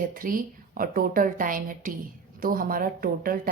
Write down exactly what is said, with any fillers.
है थ्री और total time है टी, तो हमारा टोटल